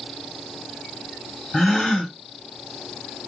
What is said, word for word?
(no speech)